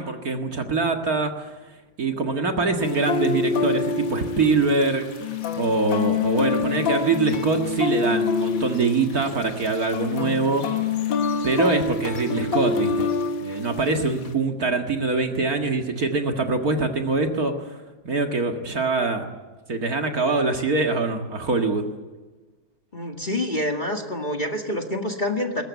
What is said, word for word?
porque es mucha plata, y como que no aparecen grandes directores, tipo Spielberg, o, o bueno, poner que a Ridley Scott sí le dan un montón de guita para que haga algo nuevo, pero es porque es Ridley Scott, ¿viste? Eh, no aparece un, un Tarantino de veinte años y dice, che, tengo esta propuesta, tengo esto, medio que ya se les han acabado las ideas, ¿o no? A Hollywood. Mm, Sí, y además, como ya ves que los tiempos cambian,